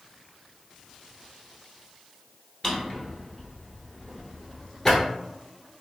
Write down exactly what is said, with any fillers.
(no speech)